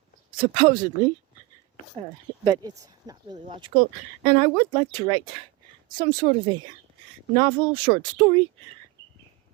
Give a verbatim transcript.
supposedly, uh, but it's not really logical. And I would like to write some sort of a novel, short story